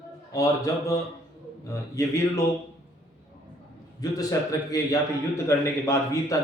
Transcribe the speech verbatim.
और जब ये वीर लोग युद्ध क्षेत्र के या फिर युद्ध करने के बाद वीरता